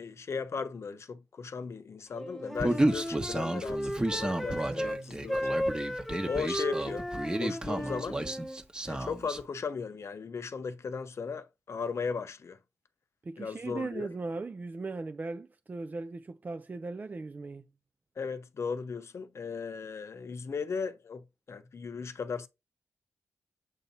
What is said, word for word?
Şey yapardım böyle, çok koşan bir insandım da. Produced with sounds from the Free Sound Project, a collaborative database of Creative Commons licensed sounds. Çok fazla koşamıyorum yani. Bir beş on dakikadan sonra ağrımaya başlıyor. Peki Biraz şeyi denediniz mi abi? Yüzme, hani bel fıtığı özellikle çok tavsiye ederler ya yüzmeyi. Evet, doğru diyorsun. Ee, yüzmeye de yani bir yürüyüş kadar